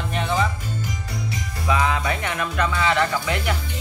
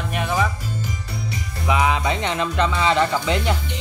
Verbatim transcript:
nha các bác. Và bảy nghìn năm trăm A đã cập bến nha.